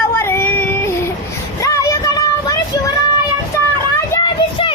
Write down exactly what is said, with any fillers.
नायगडावर शिवरायांचा